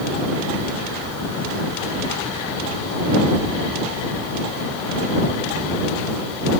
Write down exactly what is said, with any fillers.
(no speech)